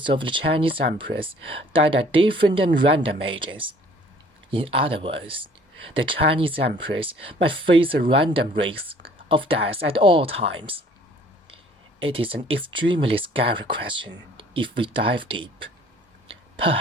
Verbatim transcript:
of the Chinese emperors died at different and random ages. In other words, the Chinese emperors might face a random risk of death at all times. It is an extremely scary question if we dive deep.